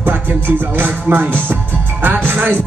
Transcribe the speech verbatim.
Black M Cs are like mice. Act nice.